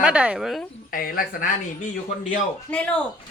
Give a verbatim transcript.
มาได้บ่ไอ้ลักษณะนี่มีอยู่คนเดียวในโลก